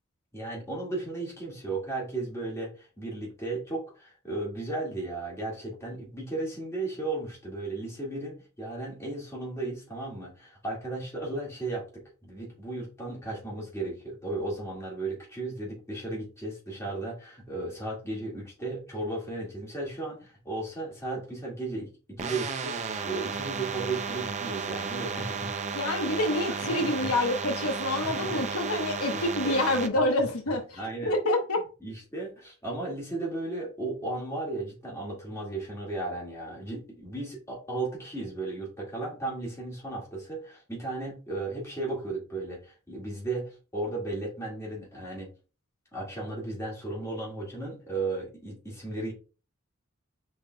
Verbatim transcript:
Yani onun dışında hiç kimse yok. Herkes böyle birlikte. Çok e, güzeldi ya gerçekten. Bir keresinde şey olmuştu böyle lise birin Yaren en sonundayız, tamam mı? Arkadaşlarla şey yaptık. Dedik bu yurttan kaçmamız gerekiyor. Tabii o zamanlar böyle küçüğüz, dedik dışarı gideceğiz. Dışarıda e, saat gece üçte çorba falan içeceğiz. Mesela şu an olsa saat mesela gece ikide üç. E, ikimiz de çorba içmeye gitmeyiz yani. Yani bir de niye tır gibi bir yerde kaçıyorsun anladın mı? Çok hani epik bir yer bir de orası. Aynen. İşte ama lisede böyle o, o an var ya, cidden anlatılmaz yaşanır yani ya. Cid- Biz altı kişiyiz böyle yurtta kalan, tam lisenin son haftası. Bir tane e, hep şeye bakıyorduk böyle. Bizde orada belletmenlerin yani akşamları bizden sorumlu olan hocanın e, i- isimleri